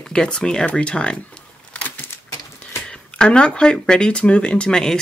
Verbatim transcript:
gets me every time. I'm not quite ready to move into my